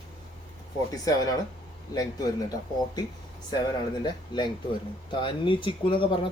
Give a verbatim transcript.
Forty seven ആണ് length വരുന്നത് കേട്ടോ. ഫോർട്ടി സെവൻ ആണ് ഇതിന്റെ ലെങ്ത് വരുന്നത്. താന്നി ചിക്കു എന്നൊക്കെ പറഞ്ഞ